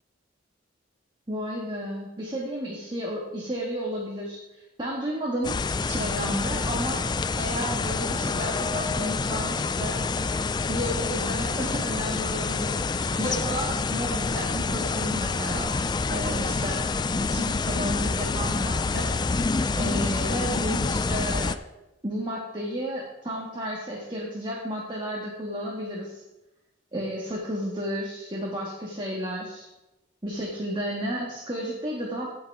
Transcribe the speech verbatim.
Vay be! Bir şey diyeyim mi? İşe o işe yarıyor olabilir. Ben duymadım çevremde ama eğer duyduysa gerçekten insanlık için bu internette çok önemli olabilir. Bu arada mobbing yapmak istedim mesela. Eee, işte psikologlarımız yapan madde. Eee, ve, eee, bu maddeyi tam tersi etki yaratacak maddeler de kullanabiliriz. Eee, sakızdır ya da başka şeyler. Bir şekilde ne psikolojik değil de daha